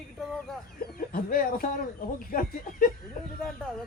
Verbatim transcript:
അത് വേറെ സാധനം നോക്കി കളിച്ച്